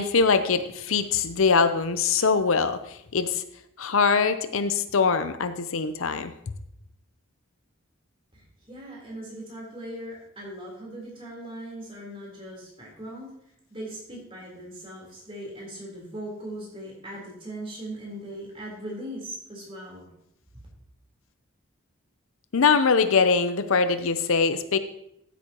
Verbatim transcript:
I feel like it fits the album so well. It's Heart and Storm at the same time. Yeah, and as a guitar player, I love how the guitar lines are not just background. They speak by themselves. They answer the vocals, they add the tension, and they add release as well. Now I'm really getting the part that you say speak